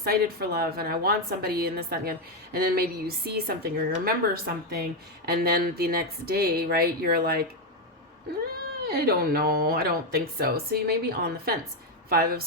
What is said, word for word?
excited for love and I want somebody and this, that, and the other. And then maybe you see something or remember something. And then the next day, right, you're like, I don't know. I don't think so. So you may be on the fence. Five of